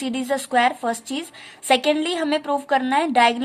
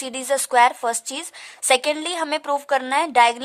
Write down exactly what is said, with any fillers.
T D is a square, first चीज। Secondly हमें prove करना है डायगोनल